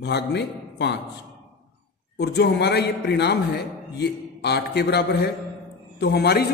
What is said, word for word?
भाग में पाँच, और जो हमारा ये परिणाम है ये आठ के बराबर है। तो हमारी जो